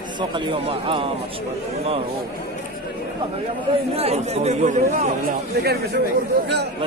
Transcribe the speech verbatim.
السوق اليوم عامر تبارك الله.